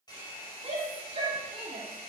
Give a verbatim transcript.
Mister Penis.